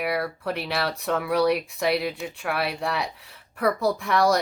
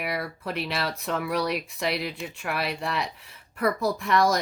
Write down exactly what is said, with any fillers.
they're putting out, so I'm really excited to try that purple palette.